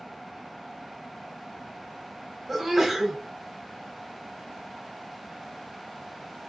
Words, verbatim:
(no speech)